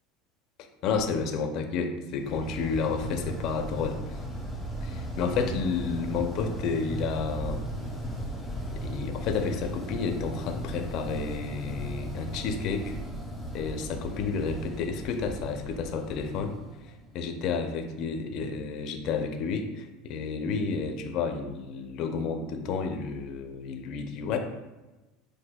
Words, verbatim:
Non, non, c'est c'est bon, t'inquiète. C'est quand tu la refais, c'est pas drôle. Mais en fait, l- mon pote, il a. il- en fait, avec sa copine, il est en train de préparer un cheesecake. Et sa copine lui répétait, est-ce que t'as ça? Est-ce que t'as ça au téléphone? Et j'étais avec, il- il- j'étais avec lui. Et lui, tu vois, il augmente de temps. Il, lui- il lui dit, ouais.